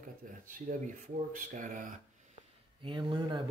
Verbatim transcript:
Got the C W forks, got a Anlune, I believe.